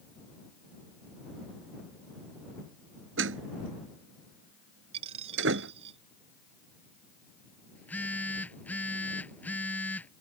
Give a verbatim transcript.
(no speech)